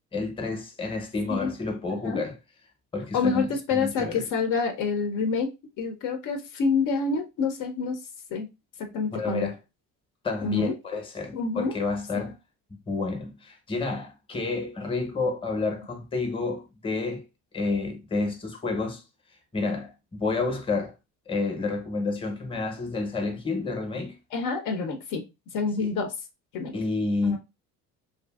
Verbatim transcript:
el tres en Steam a ver Sí, si lo puedo ajá. jugar, porque O mejor te suena suena esperas a que chévere. salga el remake, y creo que a fin de año, no sé, no sé exactamente Bueno, cuándo. mira, también Ujú, puede ser, porque ujú, va a sí. estar bueno. Gina, qué rico hablar contigo de, eh, de estos juegos. Mira, voy a buscar eh, la recomendación que me haces del Silent Hill, de remake. Ajá, el remake, sí. Silent Hill Sí. dos remake. Y Ajá.